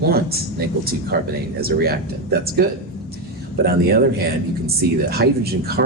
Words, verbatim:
want nickel two carbonate as a reactant. That's good. But on the other hand, you can see that hydrogen carbonate